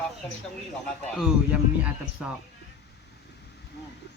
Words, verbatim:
ก็เลยต้องวิ่งออกมาก่อนเออยังมีอัตราซอก